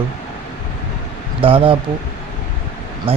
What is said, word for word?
దాదాపు